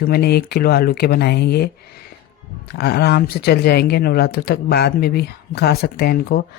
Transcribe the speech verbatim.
तो मैंने एक किलो आलू के बनाए हैं। ये आराम से चल जाएंगे नवरात्र तक, बाद में भी हम खा सकते हैं इनको।